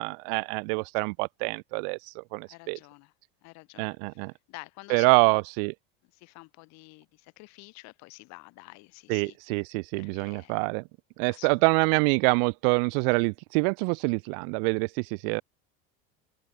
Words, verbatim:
eh, eh, devo stare un po' attento adesso con le Hai spese. ragione, hai ragione. Eh, eh, eh. Dai, quando si Però può sì. si fa un po' di di sacrificio e poi si va, dai, sì, Sì, sì, sì, sì, sì, bisogna perché fare. È stata una mia amica molto non so se era l'Is sì, penso fosse l'Islanda, vedresti sì, sì, è